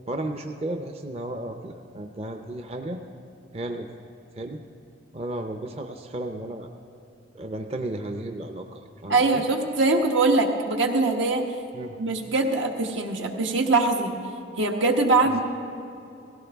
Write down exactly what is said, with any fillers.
فأنا لما بشوف كده بحس إن هو لأ ده دي حاجة هي اللي بتفيدها لي، وأنا لما بلبسها بحس فعلا إن أنا بنتمي لهذه العلاقة، فاهم ايوه قصدي؟ شفت زي ما كنت بقول لك بجد الهدايا مم. مش بجد أبريش يعني مش ابريشيت لحظي، هي بجد بعد